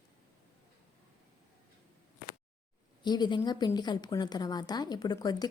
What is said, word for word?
ఈ విధంగా పిండి కలుపుకున్న తర్వాత ఇప్పుడు కొద్ది